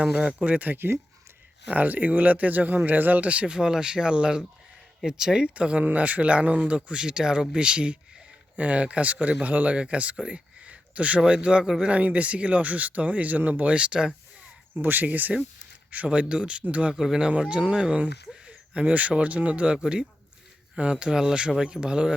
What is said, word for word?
আমরা করে থাকি। আর এগুলাতে যখন রেজাল্ট আসে, ফল আসে আল্লাহর ইচ্ছাই, তখন আসলে আনন্দ খুশিটা আরও বেশি কাজ করে, ভালো লাগা কাজ করে। তো সবাই দোয়া করবেন। আমি বেসিক্যালি অসুস্থ, এই জন্য বয়সটা বসে গেছে। সবাই দোয়া করবেন আমার জন্য এবং আমিও সবার জন্য দোয়া করি। তো আল্লাহ সবাইকে ভালো